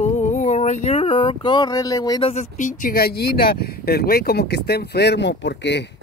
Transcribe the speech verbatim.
Córrele, güey, no seas pinche gallina. El güey como que está enfermo porque